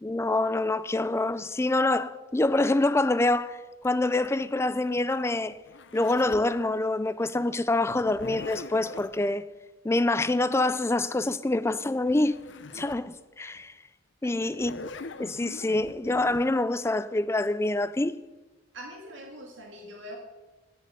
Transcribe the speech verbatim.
No, no, no, qué horror. Sí, no, no. Yo, por ejemplo, cuando veo, cuando veo películas de miedo, me, luego no duermo, luego me cuesta mucho trabajo dormir después porque me imagino todas esas cosas que me pasan a mí, ¿sabes? Y, y sí, sí, yo, a mí no me gustan las películas de miedo, ¿a ti? A mí sí me gustan y yo veo